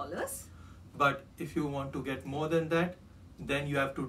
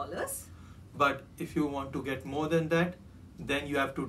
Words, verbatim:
dollars. But if you want to get more than that, then you have to